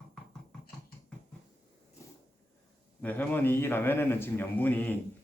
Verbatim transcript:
네, 할머니 이 라면에는 지금 염분이